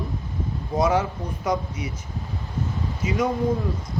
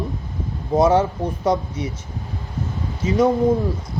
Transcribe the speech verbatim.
গড়ার প্রস্তাব দিয়েছে। তৃণমূল